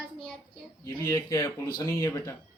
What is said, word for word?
नहीं आती है। ये भी एक पोल्यूशन ही है बेटा।